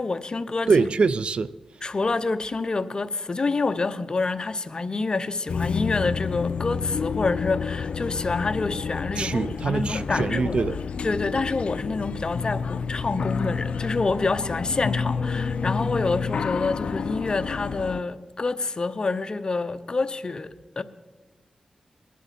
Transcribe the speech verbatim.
我听歌其对，实确实是。除了就是听这个歌词，就因为我觉得很多人他喜欢音乐是喜欢音乐的这个歌词，或者是就是喜欢它这个旋律或者曲，它的那种曲感受。旋律，对的。对对，但是我是那种比较在乎唱功的人，就是我比较喜欢现场。然后我有的时候觉得就是音乐它的歌词或者是这个歌曲。